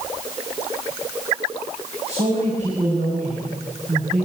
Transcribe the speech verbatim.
So many people know me and think